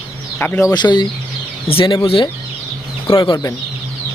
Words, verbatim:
আপনারা অবশ্যই জেনে বুঝে ক্রয় করবেন।